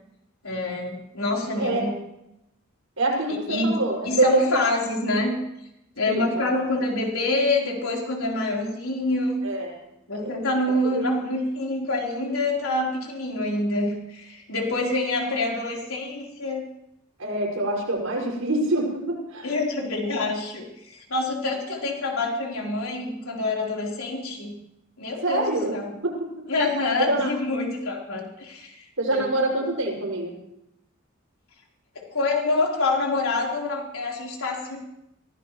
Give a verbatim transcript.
É, nossa, é, é aquilo que você e, falou. E são fases, né? É uma fase quando é bebê, depois quando é maiorzinho. É. Você tá no, na cinco ainda, tá pequenininho ainda. Depois vem a pré-adolescência. É, que eu acho que é o mais difícil. Eu também acho. Nossa, o tanto que eu dei trabalho pra minha mãe quando eu era adolescente. Meu Deus do céu. Dei muito trabalho. Você já namora há quanto tempo comigo? Com o meu atual namorado, a gente tá assim,